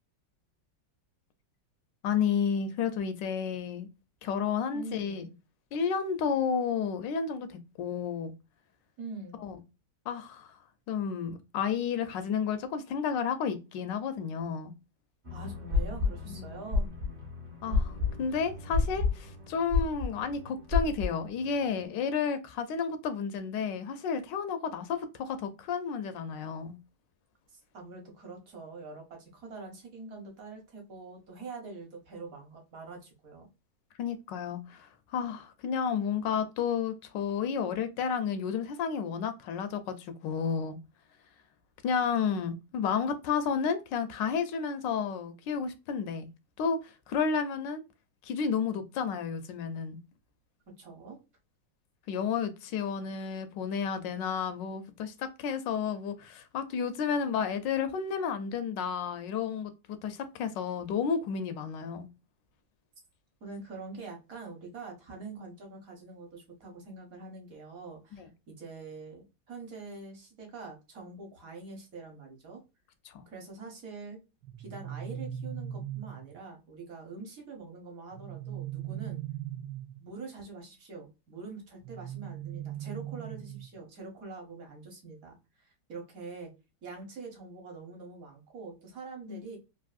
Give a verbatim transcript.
아니, 그래도 이제 결혼한 음, 지 일 년도, 일 년 정도 됐고, 음, 어, 아, 좀 아이를 가지는 걸 조금씩 생각을 하고 있긴 하거든요. 아, 정말요? 그러셨어요? 아, 근데 사실 좀, 아니, 걱정이 돼요. 이게 애를 가지는 것도 문제인데, 사실 태어나고 나서부터가 더 큰 문제잖아요. 아무래도 그렇죠. 여러 가지 커다란 책임감도 따를 테고, 또 해야 될 일도 배로 많, 많아지고요. 그니까요. 아, 그냥 뭔가 또 저희 어릴 때랑은 요즘 세상이 워낙 달라져가지고, 그냥 마음 같아서는 그냥 다 해주면서 키우고 싶은데, 또 그러려면은 기준이 너무 높잖아요, 요즘에는. 그렇죠. 그 영어 유치원을 보내야 되나, 뭐부터 시작해서, 뭐, 아, 또 요즘에는 막 애들을 혼내면 안 된다, 이런 것부터 시작해서 너무 고민이 많아요. 저는 그런 게 약간 우리가 다른 관점을 가지는 것도 좋다고 생각을 하는 게요. 네. 이제 현재 시대가 정보 과잉의 시대란 말이죠. 그쵸. 그래서 사실 비단 아이를 키우는 것뿐만 아니라 우리가 음식을 먹는 것만 하더라도 누구는 물을 자주 마십시오. 물은 절대 마시면 안 됩니다. 제로 콜라를 드십시오. 제로 콜라 몸에 안 좋습니다. 이렇게 양측의 정보가 너무너무 많고 또 사람들이